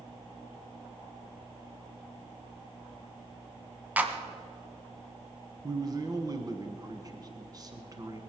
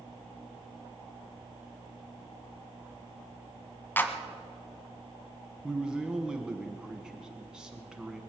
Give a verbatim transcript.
We were the only living creatures in this subterranean